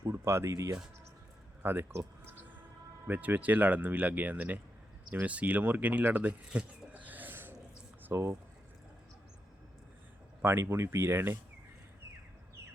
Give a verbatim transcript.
ਪੂੜ ਪਾ ਦਈਦੀ ਆ। ਆ ਦੇਖੋ ਵਿੱਚ ਵਿੱਚ ਇਹ ਲੜਨ ਵੀ ਲੱਗ ਜਾਂਦੇ ਨੇ, ਜਿਵੇਂ ਸੀਲ ਮੁਰਗੇ ਨਹੀਂ ਲੜਦੇ। ਸੋ ਪਾਣੀ ਪੂਣੀ ਪੀ ਰਹੇ ਨੇ।